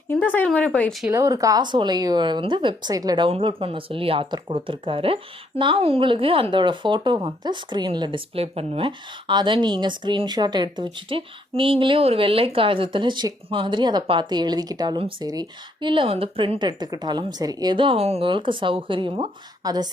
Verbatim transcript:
இந்த செயல்முறை பயிற்சியில் ஒரு காசோலையை வந்து வெப்சைட்டில் டவுன்லோட் பண்ண சொல்லி ஆத்தர் கொடுத்துருக்காரு. நான் உங்களுக்கு அதோட ஃபோட்டோ வந்து ஸ்க்ரீனில் டிஸ்பிளே பண்ணுவேன். அதை நீங்கள் ஸ்க்ரீன்ஷாட் எடுத்து வச்சுட்டு நீங்களே ஒரு வெள்ளை காகிதத்தில் செக் மாதிரி அதை பார்த்து எழுதிக்கிட்டாலும் சரி, இல்லை வந்து பிரிண்ட் எடுத்துக்கிட்டாலும் சரி, எது அவங்களுக்கு சௌகரியமோ அதை